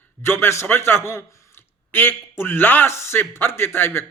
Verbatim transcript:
जो मैं समझता हूं एक उल्लास से भर देता है व्यक्ति।